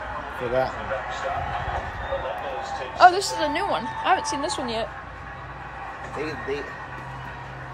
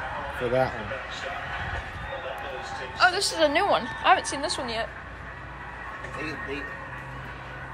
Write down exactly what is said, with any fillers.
for that one. Oh, this is a new one. I haven't seen this one yet. They, they,